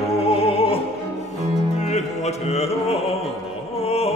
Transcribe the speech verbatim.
Oh,